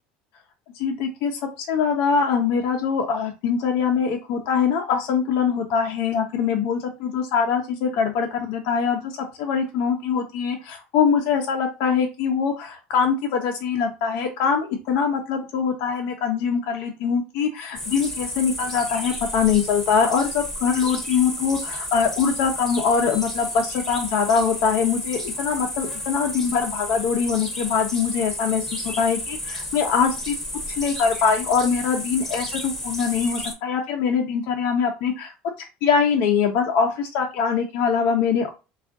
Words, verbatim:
जी, देखिए सबसे ज़्यादा अ, मेरा जो अ, दिनचर्या में एक होता है ना असंतुलन होता है या फिर मैं बोल सकती हूँ जो सारा चीज़ें गड़बड़ कर देता है और जो सबसे बड़ी चुनौती होती है, वो मुझे ऐसा लगता है कि वो काम की वज़ह से ही लगता है। काम इतना मतलब जो होता है मैं कंज़्यूम कर लेती हूँ कि दिन कैसे निकल जाता है पता नहीं चलता है और जब घर लौटती हूँ तो अ, ऊर्जा कम और मतलब पश्चाताप ज़्यादा होता है। मुझे इतना मतलब इतना दिन भर भागा-दौड़ी होने के बाद भी मुझे ऐसा महसूस होता है कि मैं आज भी कुछ नहीं कर पाई और मेरा दिन ऐसे तो पूर्ण नहीं हो सकता या फिर मैंने दिनचर्या में अपने कुछ किया ही नहीं है। बस ऑफ़िस जाके आने के अलावा मैंने